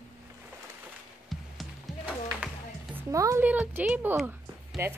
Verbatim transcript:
Small little table. Let's